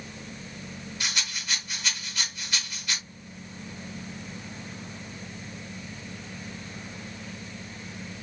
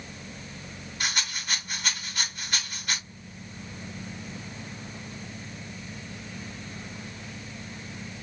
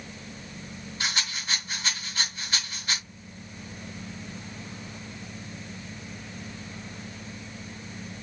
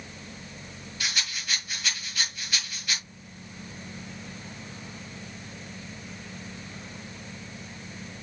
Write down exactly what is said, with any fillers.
(no speech)